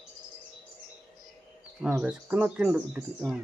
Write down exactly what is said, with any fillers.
ആ വിശക്കുന്നൊക്കെ ഉണ്ട് കുട്ടിക്ക്. ആ